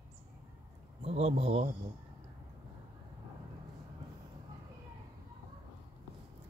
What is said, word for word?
Bawa bawa.